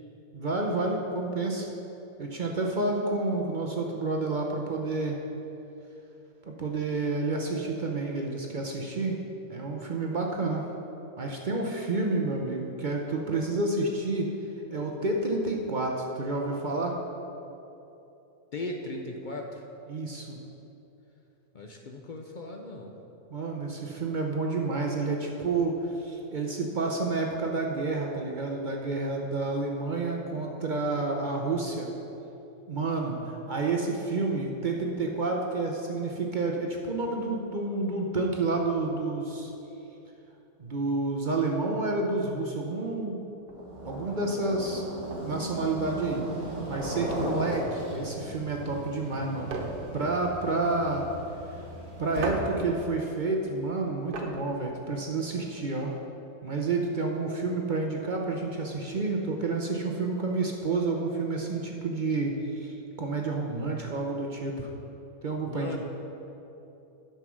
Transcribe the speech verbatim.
Vale, vale, compensa. Eu tinha até falado com o nosso outro brother lá para poder para poder ele assistir também. Ele disse que ia assistir. É um filme bacana. Mas tem um filme, meu amigo, que tu precisa assistir. É o T trinta e quatro. Tu já ouviu falar? T trinta e quatro? Isso. Acho que eu nunca ouvi falar, não. Mano, esse filme é bom demais. Ele é tipo... Ele se passa na época da guerra, tá ligado? Da guerra da Alemanha contra a Rússia. Mano, aí esse filme, T trinta e quatro, que é, significa... É tipo o nome do, do, do tanque lá do, dos... Dos alemão ou era dos russos? Algum, algum dessas nacionalidades aí. Mas sei que, moleque, esse filme é top demais, mano. Pra... pra Pra época que ele foi feito, mano, muito bom, velho. Tu precisa assistir, ó. Mas aí, tu tem algum filme pra indicar pra gente assistir? Eu tô querendo assistir um filme com a minha esposa, algum filme assim, tipo de comédia romântica, algo do tipo. Tem algum pra indicar?